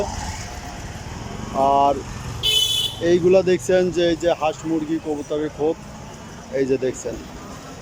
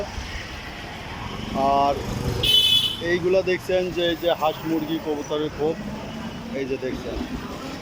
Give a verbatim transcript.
আর এইগুলা দেখছেন যে এই যে হাঁস মুরগি কবুতরের খোপ, এই যে দেখছেন